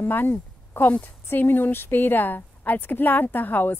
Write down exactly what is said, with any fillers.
Der Mann kommt zehn Minuten später als geplant nach Hause.